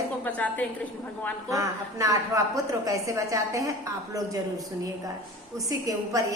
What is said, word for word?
को बचाते हैं कृष्ण भगवान को। हाँ, अपना आठवां पुत्र कैसे बचाते हैं आप लोग जरूर सुनिएगा, उसी के ऊपर